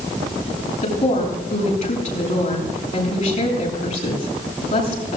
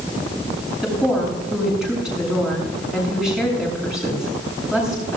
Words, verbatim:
The poor, who withdrew to the door, and who shared their purses, blessed